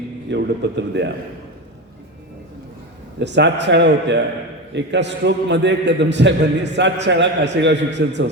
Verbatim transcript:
एवढं पत्र द्या. सात शाळा होत्या, एका स्ट्रोकमध्ये कदम साहेबांनी सात शाळा काशेगाव शिक्षण संस्था